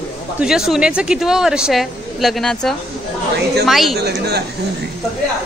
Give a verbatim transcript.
तुझ्या सुनेचं कितवं वर्ष आहे लग्नाचं? माई